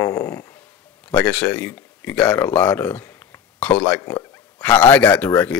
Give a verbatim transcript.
Um, like I said, you you got a lot of co like how I got the record